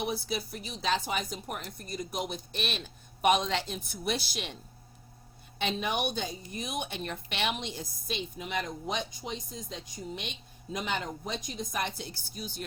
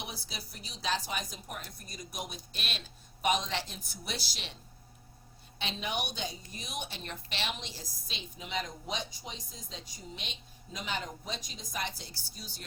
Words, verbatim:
what's good for you. That's why it's important for you to go within, follow that intuition, and know that you and your family is safe no matter what choices that you make, no matter what you decide to excuse yourself.